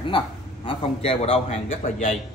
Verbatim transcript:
nè, nó không treo vào đâu, hàng rất là dày.